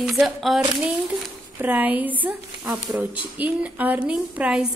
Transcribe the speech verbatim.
is a earning price approach. In earning price